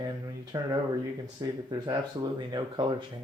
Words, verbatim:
And when you turn it over, you can see that there's absolutely no color change.